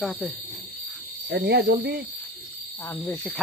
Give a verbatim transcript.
এ নিয়ে জলদি আমি বেশি